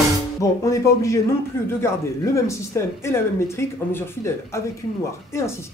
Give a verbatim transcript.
Bon, on n'est pas obligé non plus de garder le même système et la même métrique en mesure fidèle avec une noire et un six